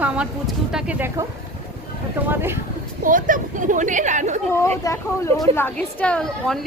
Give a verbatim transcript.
আমার পুচকুটাকে দেখো তোমাদের, ও তো মনের আনন্দ, ও দেখো ওর লাগেজটা অনলি